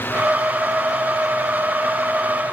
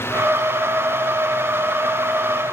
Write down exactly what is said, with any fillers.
(no speech)